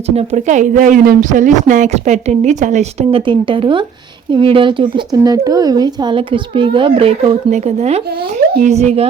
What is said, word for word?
వచ్చినప్పటికీ ఐదు ఐదు నిమిషాలు స్నాక్స్ పెట్టండి, చాలా ఇష్టంగా తింటారు. ఈ వీడియోలో చూపిస్తున్నట్టు ఇవి చాలా క్రిస్పీగా బ్రేక్ అవుతున్నాయి కదా, ఈజీగా